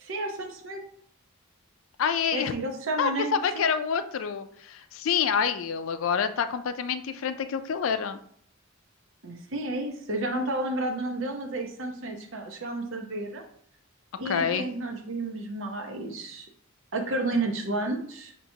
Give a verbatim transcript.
Sim, é o Sam Smith. Ai, é, é, ele se chama, ah, pensava nem... que era outro. Sim, ai, ele agora está completamente diferente daquilo que ele era. Sim, é isso. Eu já não estava a lembrar do nome dele, mas é isso, Sam Smith. Chegámos a ver. Ok. E quem nós vimos mais? A Carolina Deslandes.